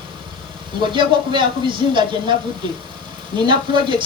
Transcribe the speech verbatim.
ng'ogyeko okubeera ku bizinga gye navudde nina project